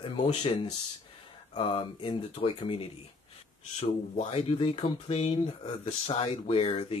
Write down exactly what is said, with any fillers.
emotions um, in the toy community. So why do they complain? Uh, the side where they